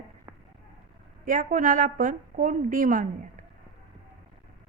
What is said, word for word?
या कोणाला आपण कोन डी मानूयात.